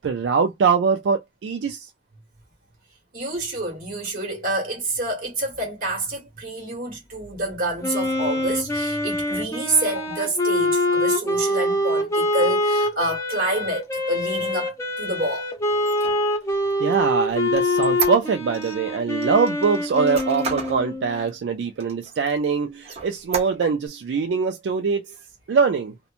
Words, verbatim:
proud tower for ages. You should, you should. Uh, it's a, it's a fantastic prelude to the Guns of August. It really set the stage for the social and political uh, climate uh, leading up to the war. Yeah, and that sounds perfect by the way. I love books or offer context and a deeper understanding. It's more than just reading a story, it's learning.